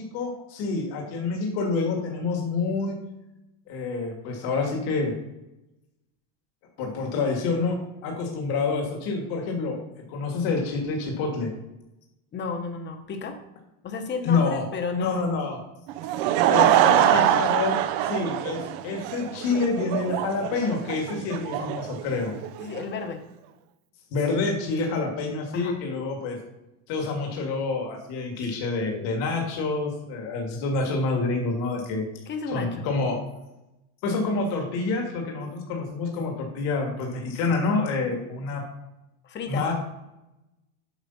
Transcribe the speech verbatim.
México, sí, aquí en México luego tenemos muy, eh, pues ahora sí que por, por tradición, ¿no? Acostumbrado a estos chiles. Por ejemplo, ¿conoces el chile chipotle? No, no, no, no. ¿Pica? O sea, sí el nombre, No, pero no, no, no, no. Eh, sí, es- ese chile viene el jalapeño, que ese sí es famoso, creo. sí, el verde. Verde, chile jalapeño así, Ajá. que luego pues se usa mucho luego así en cliché de, de nachos, eh, estos nachos más gringos, ¿no? De que ¿Qué es un son nacho? como, pues son como tortillas, lo que nosotros conocemos como tortilla pues mexicana, ¿no? Eh, una Fritas. más,